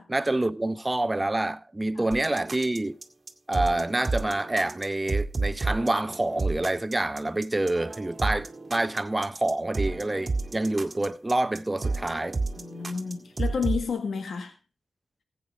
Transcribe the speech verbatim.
น่าจะหลุดลงท่อไปแล้วล่ะมีตัวนี้แหละที่เอ่อน่าจะมาแอบในในชั้นวางของหรืออะไรสักอย่างแล้วไปเจออยู่ใต้ใต้ชั้นวางของพอดีก็เลยยังอยู่ตัวรอดเป็นตัวสุดท้ายแล้วตัวนี้ซนไหมคะ